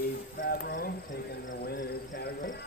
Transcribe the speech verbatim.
Favreau taking the winner category.